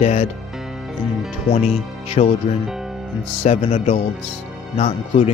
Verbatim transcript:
dead, and twenty children, and seven adults, not including